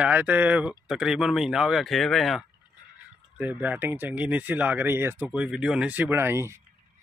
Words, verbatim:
आज तो तकरीबन महीना हो गया खेल रहे हैं तो बैटिंग चंगी नहीं सी लग रही है, इस तो कोई वीडियो नहीं सी बनाई।